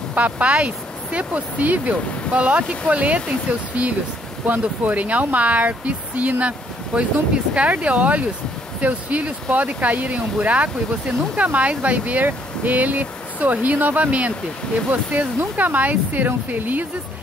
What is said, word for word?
Papais, se possível, coloque coleta em seus filhos quando forem ao mar, piscina, pois num piscar de olhos, seus filhos podem cair em um buraco e você nunca mais vai ver ele sorrir novamente. E vocês nunca mais serão felizes